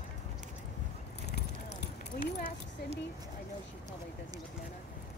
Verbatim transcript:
Um, will you ask Cindy? I know she probably doesn't with Nana.